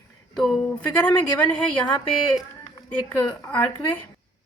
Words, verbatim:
तो फिगर हमें गिवन है यहाँ पे एक आर्क वे